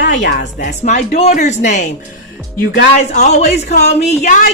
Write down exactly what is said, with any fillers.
Yayas. That's my daughter's name. You guys always call me Yaya.